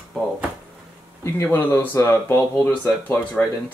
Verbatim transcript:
bulb. You can get one of those uh, bulb holders that plugs right into